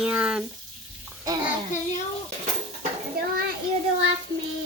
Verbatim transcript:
And uh, can you, I don't want you to watch me.